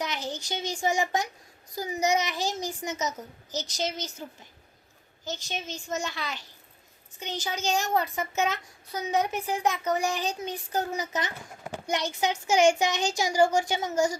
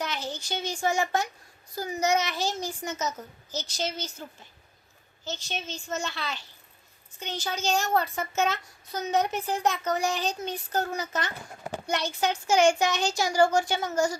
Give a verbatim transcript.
तर आहे एकशे वीस वाला पण सुंदर आहे, मिस नका करू. एकशे वीस रुपये एकशे वीस वाला हा आहे. स्क्रीनशॉट घ्या, व्हॉट्सअप करा. सुंदर पीसेस दाखवले आहेत, मिस करू नका. लाईक सर्च करायचं आहे. चंद्रकोरचे मंगळसूत्र